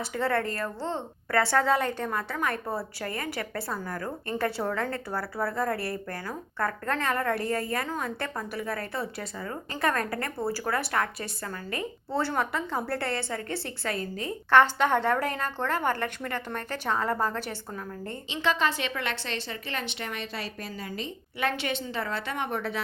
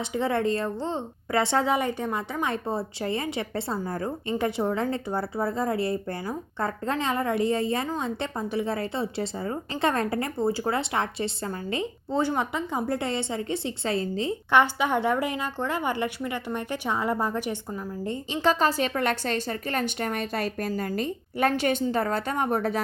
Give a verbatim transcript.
ఫాస్ట్గా రెడీ అవ్వు, ప్రసాదాలు అయితే మాత్రం అయిపోవచ్చాయి అని చెప్పేసి అన్నారు. ఇంకా చూడండి త్వర త్వరగా రెడీ అయిపోయాను. కరెక్ట్ గా నేను అలా రెడీ అయ్యాను అంతే పంతులు గారు అయితే వచ్చేసారు. ఇంకా వెంటనే పూజ కూడా స్టార్ట్ చేసామండి. పూజ మొత్తం కంప్లీట్ అయ్యేసరికి సిక్స్ అయ్యింది. కాస్త హడావిడైనా కూడా వరలక్ష్మి వ్రతం అయితే చాలా బాగా చేసుకున్నామండి. ఇంకా కాసేపు రిలాక్స్ అయ్యేసరికి లంచ్ టైం అయితే అయిపోయిందండి. లంచ్ చేసిన తర్వాత మా బుడ్డ